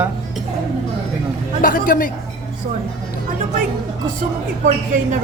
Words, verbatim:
Bakit kami? Sorry. Ano ba yung gusto mong i-portray na